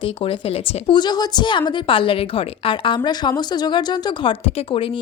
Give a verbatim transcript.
রাতেই করে ফেলেছে। পুজো হচ্ছে আমাদের পার্লারের ঘরে, আর আমরা সমস্ত জোগাড় যন্ত্র ঘর থেকে করে নিয়ে